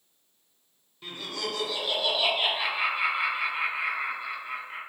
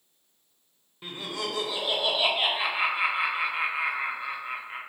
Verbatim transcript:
(no speech)